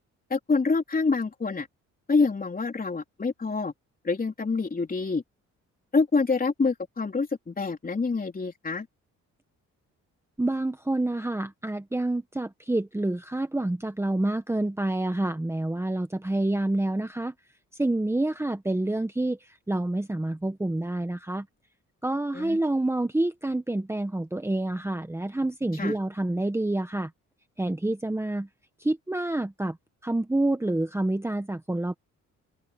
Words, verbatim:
แต่คนรอบข้างบางคนอ่ะก็ยังมองว่าเราอะไม่พอหรือยังตำหนิอยู่ดีเราควรจะรับมือกับความรู้สึกแบบนั้นยังไงดีคะบางคนนะคะอาจยังจับผิดหรือคาดหวังจากเรามากเกินไปอะค่ะแม้ว่าเราจะพยายามแล้วนะคะสิ่งนี้อะค่ะเป็นเรื่องที่เราไม่สามารถควบคุมได้นะคะก็ให้ลองมองที่การเปลี่ยนแปลงของตัวเองอะค่ะและทำสิ่งที่เราค่ะทำได้ดีอะค่ะแทนที่จะมาคิดมากกับคำพูดหรือคำวิจารณ์จากคนรอบ